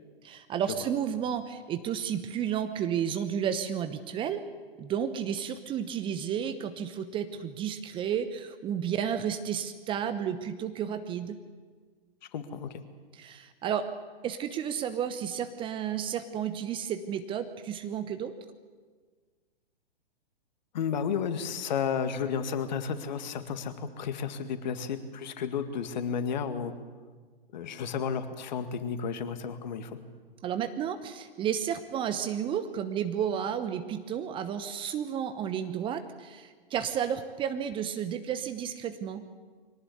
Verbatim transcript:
Alors je ce vois. mouvement est aussi plus lent que les ondulations habituelles, donc il est surtout utilisé quand il faut être discret ou bien rester stable plutôt que rapide. Je comprends, OK. Alors, est-ce que tu veux savoir si certains serpents utilisent cette méthode plus souvent que d'autres? Mmh, bah, oui, ouais, ça je veux bien. Ça m'intéresserait de savoir si certains serpents préfèrent se déplacer plus que d'autres de cette manière ou heu, je veux savoir leurs différentes techniques, ouais, j'aimerais savoir comment ils font. Alors maintenant, les serpents assez lourds, comme les boas ou les pythons, avancent souvent en ligne droite, car ça leur permet de se déplacer discrètement.